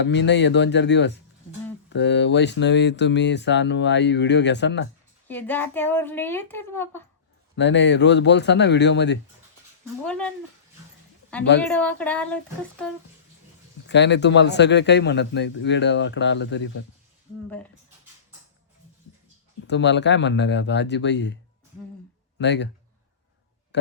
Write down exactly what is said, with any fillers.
मी नाही आहे दोन चार दिवस तर वैष्णवी तुम्ही सानू आई व्हिडिओ घ्यासान ना? हे जात्यावर लय येतात बाबा. नाही नाही रोज बोलसा ना व्हिडिओ मध्ये. बोला ना. आणि वेडवाकडे आलं तर कसं करू? काय नाही तुम्हाला सगळे काही म्हणत नाही वेडवाकडे आलं तरी पण. बर तुम्हाला काय म्हणणार आहे आता आजीबाई आहे नाही का?